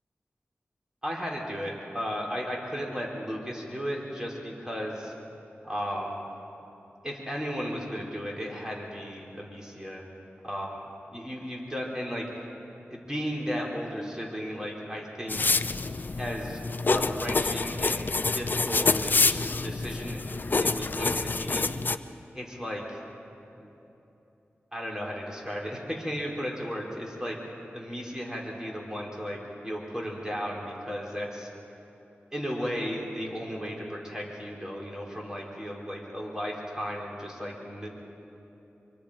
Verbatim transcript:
I had to do it. Uh, I I couldn't let Lucas do it just because, um, if anyone was going to do it, it had to be Amicia. Um, you you- you've done and like being that older sibling, like I think as gut-wrenching and difficult of a decision it was going to be, it's like I don't know how to describe it. I can't even put it to words. It's like Amicia had to be the one to like, you know, put him down because that's in a way the only way to protect Hugo, you know, from like, you know, like a lifetime of just like mi